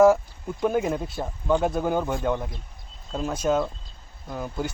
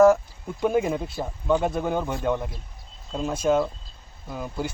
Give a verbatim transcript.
उत्पन्न घेण्यापेक्षा बागा जगवण्यावर भर द्यावा लागेल, कारण अशा परिस्थिती